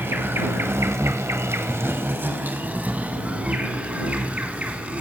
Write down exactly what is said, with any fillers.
(no speech)